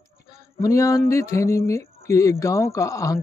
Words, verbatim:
मुनियान्दी थेनी में के एक गांव का अहंकार